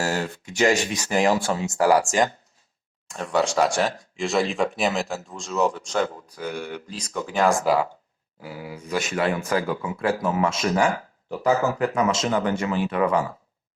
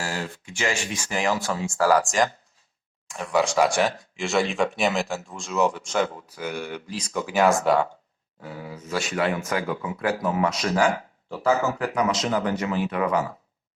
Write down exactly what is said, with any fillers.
gdzieś w istniejącą instalację w warsztacie. Jeżeli wepniemy ten dwużyłowy przewód blisko gniazda zasilającego konkretną maszynę, to ta konkretna maszyna będzie monitorowana.